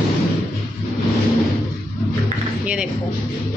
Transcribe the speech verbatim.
ये देखो